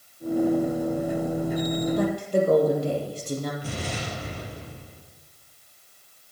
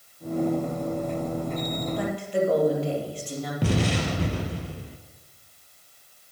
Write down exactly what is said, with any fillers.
But the golden days did not